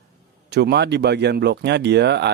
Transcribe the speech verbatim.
Cuma di bagian bloknya dia